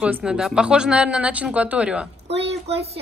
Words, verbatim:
Вкусно, да. Похоже, наверное, на начинку от Орео.